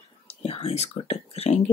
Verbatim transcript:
यहाँ इसको टक करेंगे।